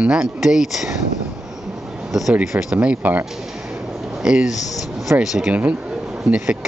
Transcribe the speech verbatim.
And that date, the thirty-first of May part, is very significant.